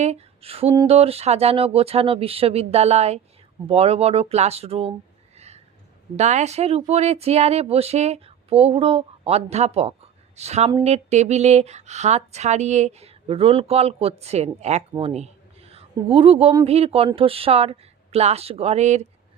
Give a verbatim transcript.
সুন্দর সাজানো গোছানো বিশ্ববিদ্যালয়, বড় বড় ক্লাসরুম। ডায়াসের উপরে চেয়ারে বসে পৌর অধ্যাপক সামনের টেবিলে হাত ছাড়িয়ে রোল কল করছেন এক মনে। গুরু গম্ভীর কণ্ঠস্বর ক্লাস ঘরের